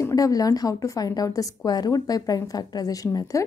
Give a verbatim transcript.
You would have learned how to find out the square root by prime factorization method.